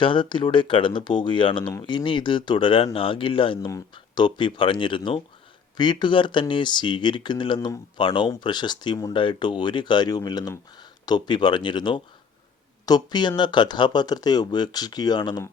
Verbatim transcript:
വിഷാദത്തിലൂടെ കടന്നു പോകുകയാണെന്നും ഇനി ഇത് തുടരാനാകില്ല എന്നും തൊപ്പി പറഞ്ഞിരുന്നു. വീട്ടുകാർ തന്നെ സ്വീകരിക്കുന്നില്ലെന്നും പണവും പ്രശസ്തിയും ഉണ്ടായിട്ട് ഒരു കാര്യവുമില്ലെന്നും തൊപ്പി പറഞ്ഞിരുന്നു. തൊപ്പി എന്ന കഥാപാത്രത്തെ ഉപേക്ഷിക്കുകയാണെന്നും